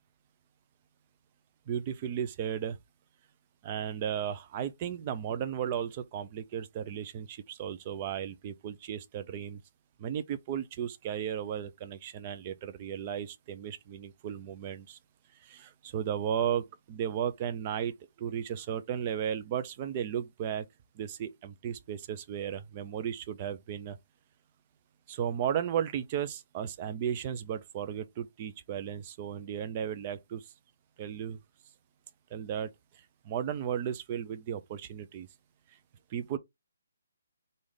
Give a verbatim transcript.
Beautifully said. And uh, I think the modern world also complicates the relationships also. While people chase the dreams, many people choose career over the connection and later realize they missed meaningful moments. So the work they work at night to reach a certain level, but when they look back they see empty spaces where memories should have been. So modern world teaches us ambitions but forget to teach balance. So in the end, I would like to s- tell you tell that modern world is filled with the opportunities. If people